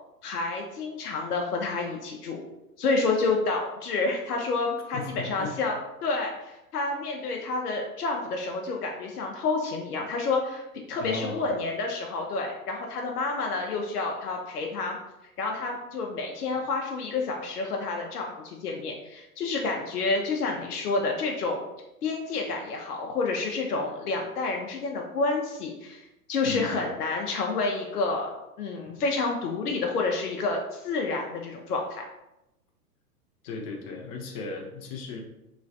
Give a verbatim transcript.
还经常地和他一起住。所以说就导致她说她基本上像对，她面对她的丈夫的时候就感觉像偷情一样。她说比特别是过哦。年的时候对，然后她的妈妈呢，又需要她陪她，然后她就每天花出一个小时和她的丈夫去见面。就是感觉就像你说的这种边界感也好，或者是这种两代人之间的关系，就是嗯。很难成为一个，嗯，非常独立的，或者是一个自然的这种状态。对对对，而且其实